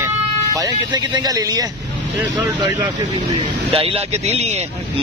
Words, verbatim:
भाईजान कितने कितने का ले लिए? सर ढाई लाख के तीन लिए ढाई लाख के तीन लिए हैं।